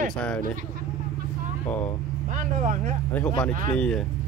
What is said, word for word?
sao đấy. Ồ. Anh thấy hộp ban đi kia.